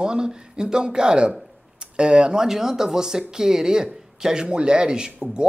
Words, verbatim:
Então, cara, é, não adianta você querer que as mulheres